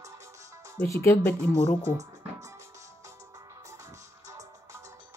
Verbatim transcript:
but she gave birth in Morocco.